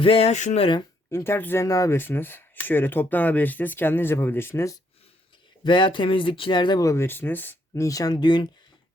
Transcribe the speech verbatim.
Veya şunları internet üzerinden alabilirsiniz. Şöyle toptan alabilirsiniz. Kendiniz yapabilirsiniz. Veya temizlikçilerde bulabilirsiniz. Nişan, düğün